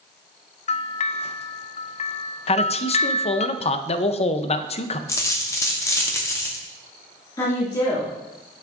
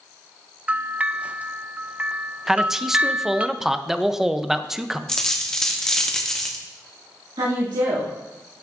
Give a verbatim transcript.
Add a teaspoonful in a pot that will hold about two cups. How do you do?